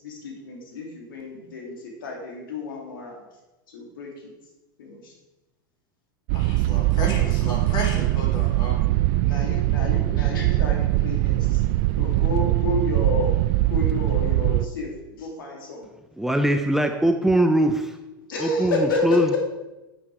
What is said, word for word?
biscuit wings. If you bring there is a tie, they will do one more round to break it. Finish. It's a lot of pressure. It's a lot of pressure put on. Um, now you, now you, now you try to play next. So go, go your, go your, your safe. Go find some. Wale, if you like, open roof, open roof, close.